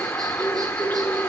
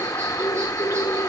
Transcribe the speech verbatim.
(no speech)